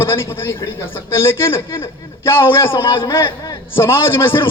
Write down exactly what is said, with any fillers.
पता नहीं कितनी खड़ी कर सकते हैं, लेकिन क्या हो गया समाज में, समाज में सिर्फ